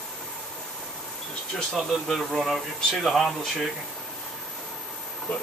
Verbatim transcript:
So it's just that little bit of run out. You can see the handle shaking. But